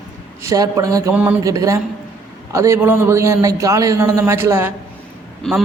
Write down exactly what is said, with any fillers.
Share பண்ணுங்கள், comment பண்ணு கேட்டுக்கிறேன். அதே போல் வந்து பார்த்திங்கன்னா இன்றைக்கி காலையில் நடந்த மேட்ச்சில் நம்ம